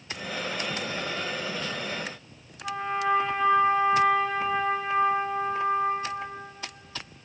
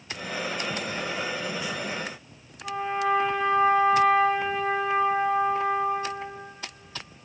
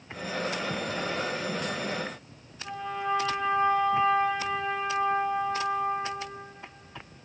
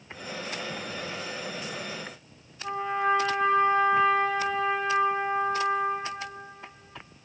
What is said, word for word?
(no speech)